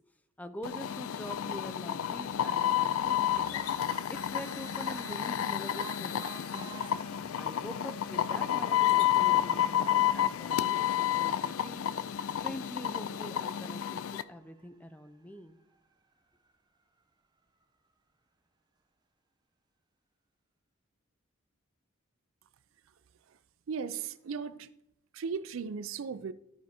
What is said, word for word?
A goal just to stop your laughing and it's where to open and release never gets finished. I woke up with that memory sitting in my head and for days it made me feel strangely hopeful and connected to everything around me. Yes, your tr- tree dream is so vivid.